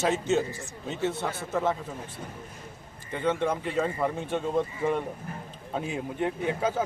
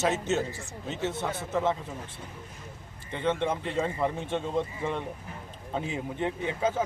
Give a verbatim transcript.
साहित्य म्हणजे ते साठ सत्तर लाखाचं नुकसान. त्याच्यानंतर आमच्या जॉईंट फार्मिंगचं गवत जळलं आणि हे म्हणजे एकाच